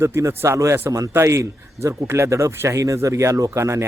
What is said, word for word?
पद्धतीनं चालू आहे असं म्हणता येईल. जर कुठल्या दडपशाहीनं जर या लोकांना